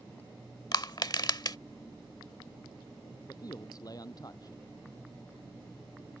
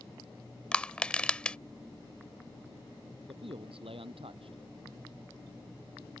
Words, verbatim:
The fields lay untouched.